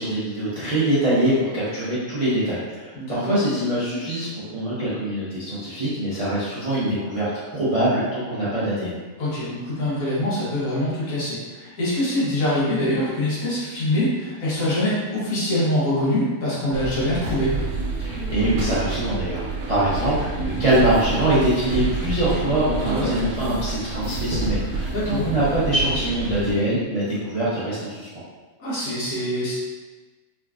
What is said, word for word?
des vidéos très détaillées pour capturer tous les détails. Parfois, D'accord. ces images suffisent pour convaincre la communauté scientifique, mais ça reste souvent une découverte probable tant qu'on n'a pas d'A D N. Ok, donc louper un prélèvement, ça peut vraiment tout casser. Est-ce que c'est déjà arrivé d'ailleurs qu'une espèce filmée, elle soit jamais officiellement reconnue parce qu'on l'a jamais retrouvée? Et oui, ça arrive souvent d'ailleurs. Par exemple, le calmar géant a été filmé plusieurs fois avant Ah ouais, d'officiellement enfin un spé- un spécimen. Tant d'accord. qu'on n'a pas d'échantillon d'A D N, la découverte reste en suspens. Ah, c'est c'est